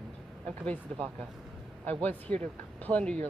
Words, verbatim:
I'm Cabeza de Vaca. I was here to plunder your